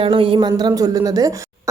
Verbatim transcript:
ാണോ ഈ മന്ത്രം ചൊല്ലുന്നത്